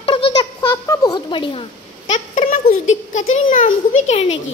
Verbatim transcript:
Tractor तो देखो आपका बहुत बढ़िया। ट्रैक्टर में कुछ दिक्कत नहीं, नाम को भी कहने की।